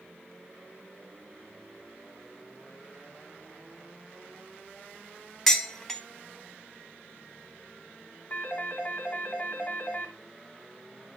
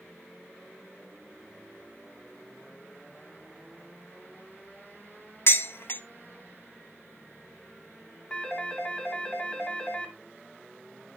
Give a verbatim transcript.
(no speech)